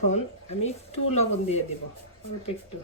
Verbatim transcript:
এখন আমি একটু লবণ দিয়ে দেব, অল্প একটু।